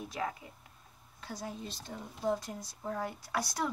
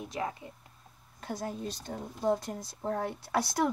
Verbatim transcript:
jacket because I used to love Tennessee, or I, I still